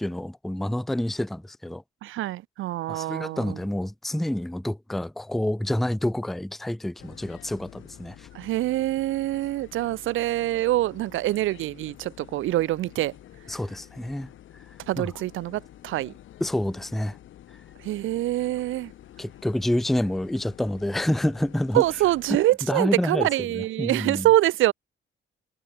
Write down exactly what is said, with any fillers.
っていうのをこう目の当たりにしてたんですけど、はい。まあ、それがあったので、あもう常にもうどっかここじゃないどこかへ行きたいという気持ちが強かったですね。あ。へえ。じゃあ、それをなんかエネルギーにちょっとこういろいろ見て、そうですね。たどりま着いたのがタイ。あ、そうですね。へえ。結局じゅういちねんもいちゃったのであの、そうそう、11だいぶ年ってかな長いですよね。うり ん。そうですよ